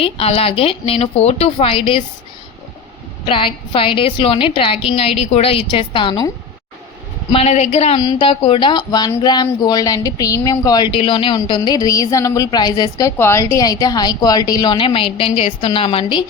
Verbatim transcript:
అలాగే నేను four to five days track five డేస్లోనే ట్రాకింగ్ ఐడి కూడా ఇచ్చేస్తాను. మన దగ్గర అంతా కూడా వన్ గ్రామ్ గోల్డ్ అండి, ప్రీమియం క్వాలిటీలోనే ఉంటుంది. రీజనబుల్ ప్రైజెస్గా క్వాలిటీ అయితే హై క్వాలిటీలోనే మెయింటైన్ చేస్తున్నామండి.